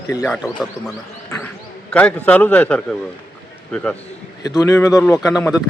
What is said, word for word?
किल्ले आठवतात तुम्हाला? काय चालूच आहे सारखं विकास. हे दोन्ही उमेदवार लोकांना मदत